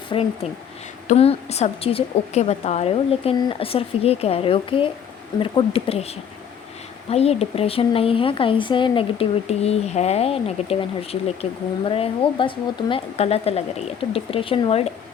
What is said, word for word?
Different thing. तुम सब चीज़ें ओके बता रहे हो लेकिन सिर्फ ये कह रहे हो कि मेरे को डिप्रेशन है। भाई ये डिप्रेशन नहीं है, कहीं से नेगेटिविटी है, नेगेटिव एनर्जी लेके घूम रहे हो, बस वो तुम्हें गलत लग रही है। तो डिप्रेशन वर्ड